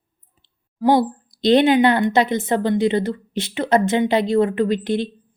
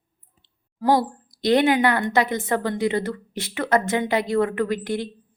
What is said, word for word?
ಮೊಗ್ ಏನಣ್ಣ ಅಂತ ಕೆಲಸ ಬಂದಿರೋದು, ಇಷ್ಟು ಅರ್ಜೆಂಟಾಗಿ ಹೊರಟು ಬಿಟ್ಟಿರಿ?